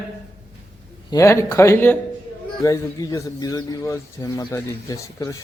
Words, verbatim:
યાર ખાઈ લે ગાઈસ ઉગી જશે બીજો દિવસ. જય માતાજી, જય શ્રી કૃષ્ણ.